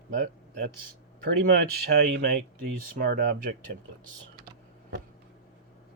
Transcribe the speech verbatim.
But that's pretty much how you make these smart object templates.